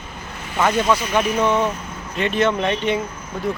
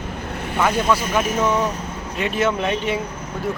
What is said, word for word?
આજે પાછો ગાડીનો રેડિયમ લાઇટિંગ બધું